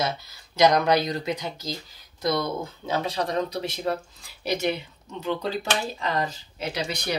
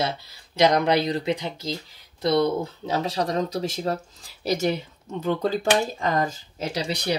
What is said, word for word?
যারা আমরা ইউরোপে থাকি তো আমরা সাধারণত বেশিরভাগ এই যে ব্রোকলি পাই আর এটা বেশি